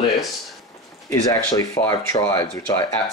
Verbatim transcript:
list is actually five tribes, which I absolutely